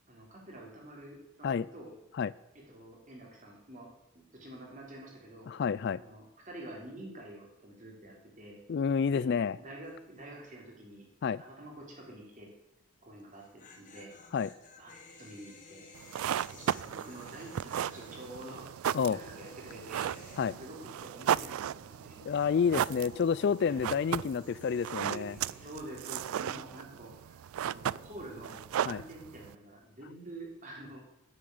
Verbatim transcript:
あの、カフェラ歌丸、まあ、はい。と、はい。えっと、円楽さん、もう、どっちも亡くなっちゃいましたけど、はい、はい。あの、二人が二人会を多分ずっとやってて、うん、いいですで、ね。大学、大学生の時に、はい。たまたまこう近くに来て、公演があってっていうので、はい。バーッと見に行って、で、ちょっと僕の大好きな時をちょうど円おう。楽さんがやってくれて、はい。すごくいいいいなと思って、ああ、いいですね。ちょうど笑点で大人気になってる二人ですもんね。そうです、そうです。もうなんかこう、あの、ホールのはい。周りで見ても、なんか全部、あの、